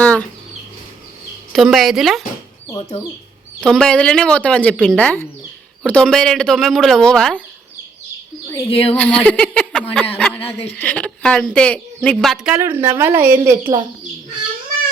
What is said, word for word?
తొంభై ఐదులా పోతావు, తొంభై ఐదులోనే పోతావని చెప్పిండా. ఇప్పుడు తొంభై రెండు తొంభై మూడులో పోవా? అంతే. నీకు బతకాలు ఉందా మళ్ళీ ఏంది ఎట్లా?